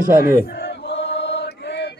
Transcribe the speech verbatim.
Bir saniye.